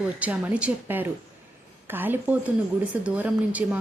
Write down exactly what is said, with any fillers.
వచ్చామని చెప్పారు. కాలిపోతున్న గుడిసె దూరం నుంచి మా